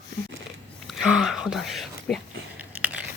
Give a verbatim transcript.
Ah, oh, dat is, ja.